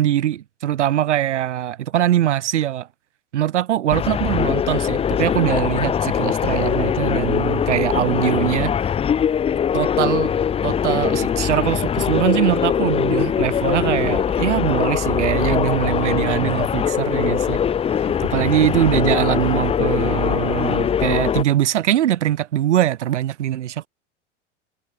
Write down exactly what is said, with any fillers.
Sendiri, terutama kayak itu kan animasi ya, Kak. Menurut aku walaupun aku belum nonton sih, tapi aku udah lihat sekilas trailernya itu dan kayak audionya total total secara keseluruhan sih menurut aku udah levelnya kayak ya boleh sih kayaknya udah mulai-mulai diadil sama Pixar kayak gitu sih. Apalagi itu udah jalan mau ke kayak tiga besar, kayaknya udah peringkat dua ya terbanyak di Indonesia.